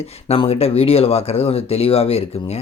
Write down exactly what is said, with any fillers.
நம்மக்கிட்ட வீடியோவில் பார்க்குறது கொஞ்சம் தெளிவாகவே இருக்குங்க.